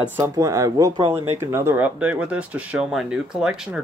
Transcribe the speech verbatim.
At some point I will probably make another update with this to show my new collection or